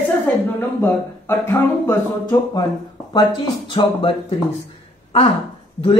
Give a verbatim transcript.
exercise no number अठाणु बसो चौपन पच्चीस छ बत्रीस आ